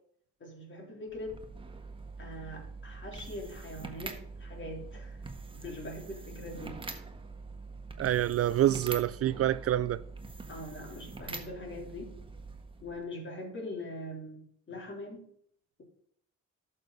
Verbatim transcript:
بس مش بحب فكرة آه، حشي الحيوانات حاجات. مش بحب الفكرة دي. ايوه، لا رز ولا فريك ولا الكلام ده. اه لا، مش بحب الحاجات دي. ومش بحب ال لا حمام